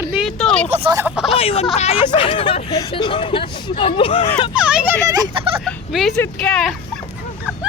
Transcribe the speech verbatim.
Dito. Ay, gusto na pa. Uy, huwag tayo sa... Ay, gano'n dito. Visit ka.